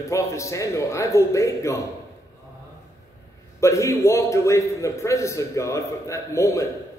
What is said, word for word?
The prophet Samuel, I've obeyed God. But he walked away from the presence of God from that moment